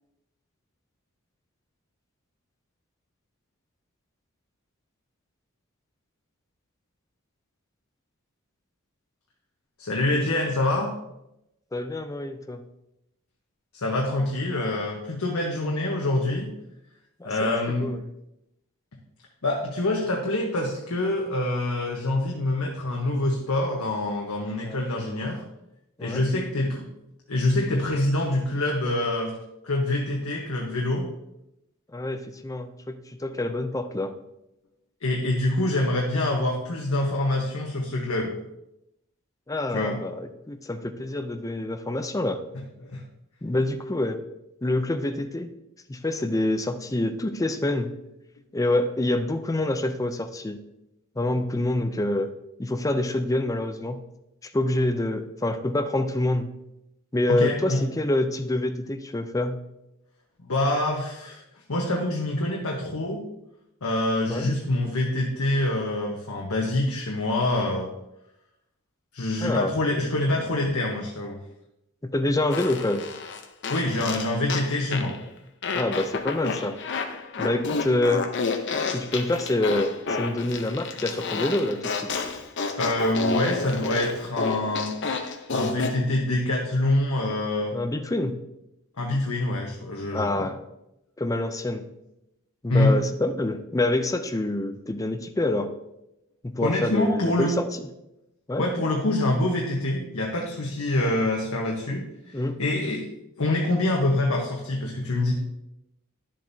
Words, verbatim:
Salut Étienne, ça va? Ça va bien, Marie, toi? Ça va tranquille, euh, plutôt belle journée aujourd'hui. Ah, c'est vrai, il fait beau, Euh, ouais. Bah, tu vois, je t'appelais parce que euh, j'ai envie de me mettre un nouveau sport dans, dans mon école d'ingénieur. Et je Ouais. sais que t'es, pr- et je sais que tu président du club, euh, club V T T, club vélo. Ah ouais, effectivement. Je crois que tu toques à la bonne porte, là. Et, et du coup, j'aimerais bien avoir plus d'informations sur ce club. Tu Ah, vois? bah écoute, ça me fait plaisir de te donner des informations, là. Bah du coup, ouais, le club V T T, ce qu'il fait, c'est des sorties toutes les semaines. Et ouais, et il y a beaucoup de monde à chaque fois aux sorties. Vraiment beaucoup de monde, donc euh, il faut faire des shotguns, malheureusement. Je suis pas obligé de... Enfin, je peux pas prendre tout le monde. Mais Ok, euh, toi, c'est on- quel euh, type de V T T que tu veux faire? bah, pff, moi je t'avoue que je m'y connais pas trop. Euh, j'ai Ouais. juste mon V T T, euh, enfin basique chez moi. euh, Je, j'ai pas trop Ah, les, je connais pas trop les termes, moi, je t'avoue. t'as déjà un vélo, quand même. Oui, j'ai un, j'ai un V T T chez moi. Ah, bah c'est pas mal, ça. Bah écoute, euh, ce que tu peux me faire, c'est euh, c'est me donner la marque qu'il y a sur ton vélo, là, tout de suite. Euh, ouais, ça doit être un, un V T T Décathlon, euh, Un Between? un Between, ouais, je, je, je crois. Ah, comme à l'ancienne. Bah c'est Hmm. pas mal. Mais avec ça, tu t'es bien équipé, alors. On pourra faire Honnêtement, des, des pour belles le, sorties. Ouais? ouais, pour le coup, j'ai un beau V T T. Il n'y a pas de souci euh, à se faire là-dessus. Hmm. Et, et on est combien à peu près par sortie? Parce que tu me dis.